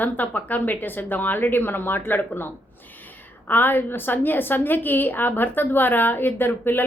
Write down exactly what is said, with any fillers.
అంతా పక్కన పెట్టేసేద్దాం, ఆల్రెడీ మనం మాట్లాడుకున్నాం. ఆ సంధ్య సంధ్యకి ఆ భర్త ద్వారా ఇద్దరు పిల్లలు